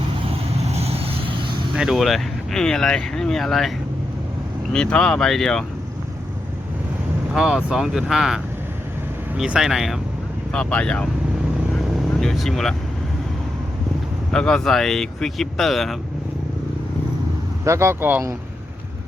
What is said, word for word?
ให้ดูเลยไม่มีอะไรไม่มีอะไรมีท่อใบเดียวท่อ สองจุดห้า มีไส้ในครับท่อปลายยาวอยู่ชิมหมดแล้วแล้วก็ใส่ควิกคิปเตอร์ครับแล้วก็กล่อง